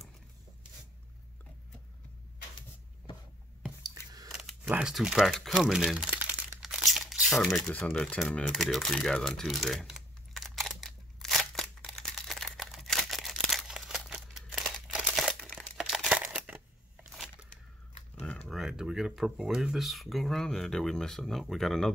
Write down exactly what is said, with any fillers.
Last two packs coming in. Try to make this under a ten minute video for you guys on Tuesday. All right, did we get a purple wave this go around, or did we miss it? No, we got another.